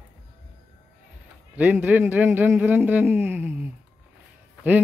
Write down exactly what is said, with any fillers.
Rin rin rin rin rin rin. Rin